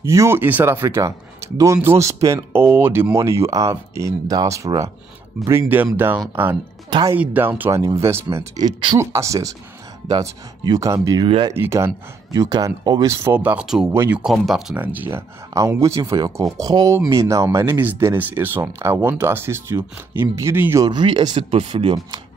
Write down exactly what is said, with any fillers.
You in South Africa, don't, don't spend all the money you have in diaspora. Bring them down and tie it down to an investment, a true asset that you can be you can you can always fall back to when you come back to Nigeria. I'm waiting for your call. Call me now. My name is Dennis Esom. I want to assist you in building your real estate portfolio